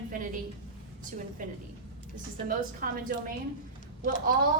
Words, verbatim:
infinity to infinity. This is the most common domain. Will all